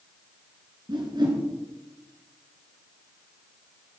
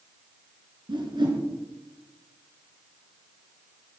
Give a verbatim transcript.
(no speech)